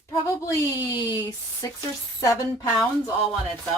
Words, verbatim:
probably six or seven pounds all on its own.